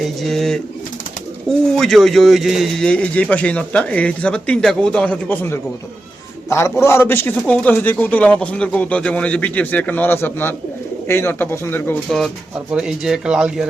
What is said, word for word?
এই যে ওই যে ওই যে ওই যে এই যে এই পাশে এই নটটা এই হিসাবে তিনটা কবুতর আমার সবচেয়ে পছন্দের কবুতর। তারপরেও আরও বেশ কিছু কবুতর আছে যে কবুতরগুলো আমার পছন্দের কবুতর, যেমন এই যে বিটিএফসি একটা নর আছে আপনার, এই নটটা পছন্দের কবুতর। তারপরে এই যে একটা লাল গিয়ার